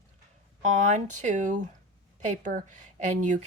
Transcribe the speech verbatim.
onto paper, and you